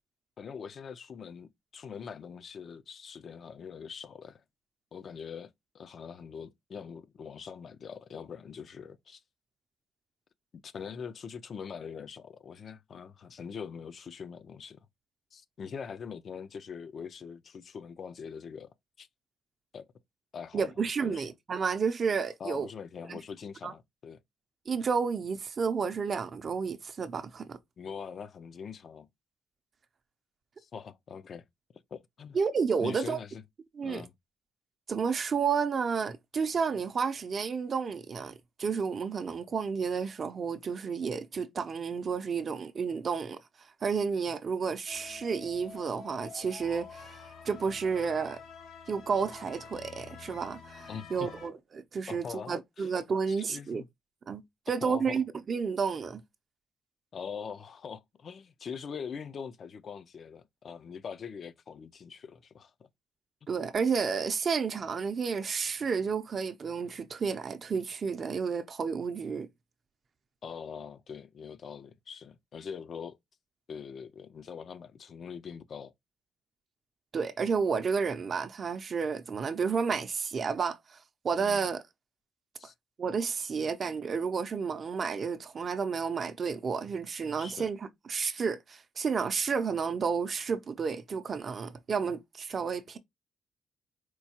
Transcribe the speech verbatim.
反正我现在出门出门买东西的时间好像越来越少了欸。我感觉呃好像很多要么网上买掉了，要不然就是反正是出去出门买的有点少了。我现在好像很很久都没有出去买东西了。你现在还是每天就是维持出出门逛街的这个爱好吗？也不是还是每天嘛，就是啊，不有是每天，我说经常，对。一周一次或者是两周一次吧，可能。哇，那很经常。哇，OK。因为有女的东西，生还是嗯，嗯怎么说呢？就像你花时间运动一样，就是我们可能逛街的时候，就是也就当做是一种运动了。而且你如果试衣服的话，其实这不是又高抬腿是吧？嗯。又就是做个哦，做个蹲试衣服。起啊，这都是一哦种运动啊。哦，其实是为了运动才去逛街的啊，你把这个也考虑进去了是吧？对，而且现场你可以试就可以，不用去退来退去的，又得跑邮局。哦，对，也有道理，是，而且有时候，对对对对，你在网上买的成功率并不高。对，而且我这个人吧，他是怎么呢？比如说买鞋吧，我嗯。的我的鞋感觉如果是盲买，就是从来都没有买对过，就只能现是。场试，现场试可能都试不对，就可能要么稍微偏。